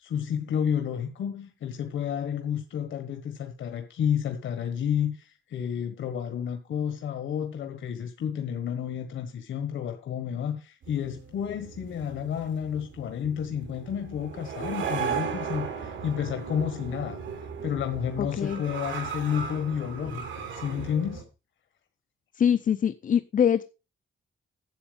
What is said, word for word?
su ciclo biológico, él se puede dar el gusto tal vez de saltar aquí, saltar allí, eh, probar una cosa, otra, lo que dices tú, tener una novia de transición, probar cómo me va. Y después, si me da la gana, a los cuarenta cincuenta me puedo casar y tener hijos y, y empezar como si nada. Pero la mujer no Ok. se puede dar ese lujo biológico, ¿sí me entiendes? Sí, sí, sí. Y de hecho,